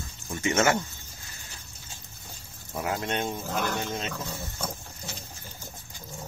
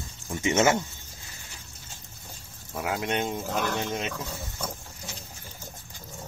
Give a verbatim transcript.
Kunti na lang. Marami na yung ano na nilagay ko.